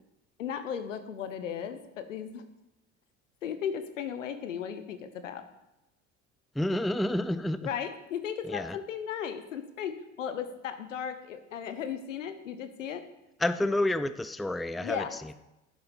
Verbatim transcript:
and not really look what it is, but these, so you think it's Spring Awakening, what do you think it's about? Right? You think it's yeah. about something nice and spring. Well, it was that dark, it, have you seen it? You did see it? I'm familiar with the story, I haven't yes. seen it.